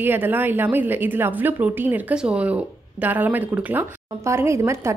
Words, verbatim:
அதெல்லாம் இல்லாமல் இதில் இதில் அவ்வளோ ப்ரோட்டீன் இருக்குது. ஸோ தாராளமாக இது கொடுக்கலாம். பாருங்கள், இது மாதிரி